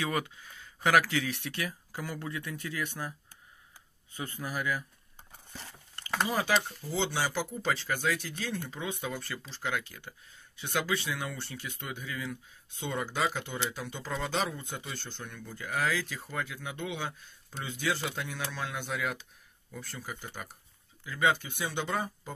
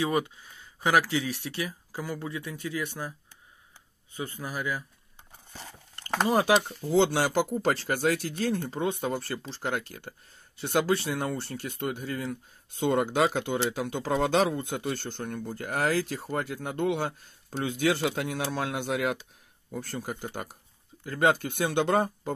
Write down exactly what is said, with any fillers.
И вот характеристики, кому будет интересно, собственно говоря. Ну, а так, годная покупочка. За эти деньги просто вообще пушка-ракета. Сейчас обычные наушники стоят гривен сорок, да, которые там то провода рвутся, то еще что-нибудь. А этих хватит надолго, плюс держат они нормально заряд. В общем, как-то так. Ребятки, всем добра.